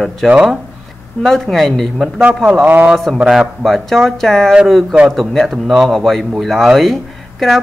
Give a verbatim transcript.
cho nơi ngày này mình đo pha lo sầm rạp bà cho cha rư co tụm nẹt tụm non ở vậy mùi lái cái